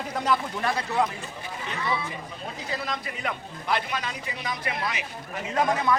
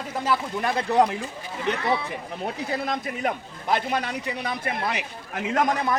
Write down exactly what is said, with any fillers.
તમને આખું જુનાગઢ જોવા મળ્યું. બે તોપ છે, મોટી છે એનું નામ છે નીલમ, બાજુમાં નાની છે એનું નામ છે માણેક. આ નીલમ અને